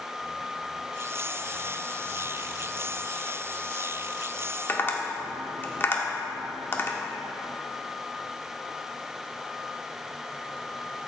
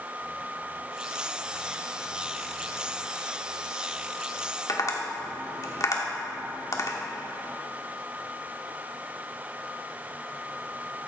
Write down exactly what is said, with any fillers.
(no speech)